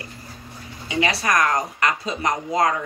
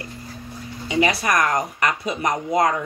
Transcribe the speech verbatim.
And that's how I put my water